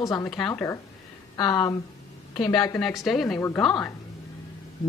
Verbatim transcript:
on the counter. Um, came back the next day and they were gone.